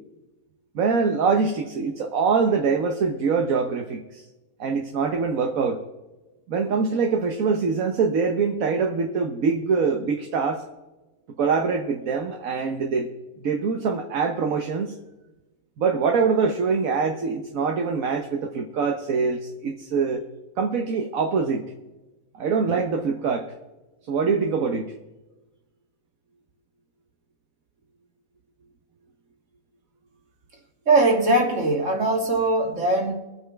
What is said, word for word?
Well, logistics, it's all the diverse geographics, and it's not even workout. When it comes to like a festival seasons, they've been tied up with the big uh, big stars to collaborate with them, and they they do some ad promotions. But whatever the showing ads, it's not even matched with the Flipkart sales. It's uh, completely opposite. I don't like the Flipkart. So what do you think about it? Yeah, exactly. And also then